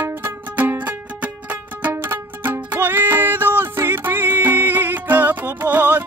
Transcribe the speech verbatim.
(no speech)